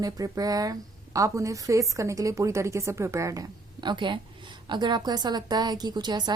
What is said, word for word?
Prepare आप उन्हें face करने के लिए पूरी तरीके से प्रिपेयर्ड हैं। Okay okay? अगर आपको ऐसा लगता है कि कुछ ऐसा